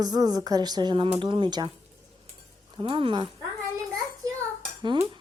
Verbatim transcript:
Hızlı hızlı karıştıracaksın ama durmayacaksın. Tamam mı? Bak annem kaçıyor. Hı?